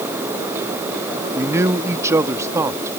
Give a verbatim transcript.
We knew each other's thoughts